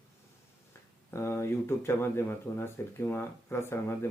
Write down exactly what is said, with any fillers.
यूट्यूबच्या माध्यमातून असेल किंवा प्रसार माध्यमातून